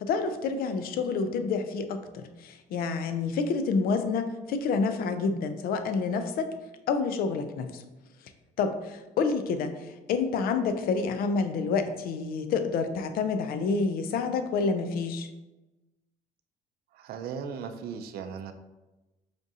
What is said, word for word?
هتعرف ترجع للشغل وتبدع فيه أكتر. يعني فكرة الموازنة فكرة نافعة جدا سواء لنفسك أو لشغلك نفسه. طب قولي كده، انت عندك فريق عمل دلوقتي تقدر تعتمد عليه يساعدك ولا مفيش؟ حاليًا ما فيش، يعني أنا